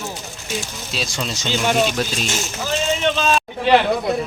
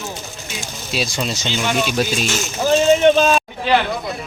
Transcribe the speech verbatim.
તેરસો ને છન્નું વીટી બત્રી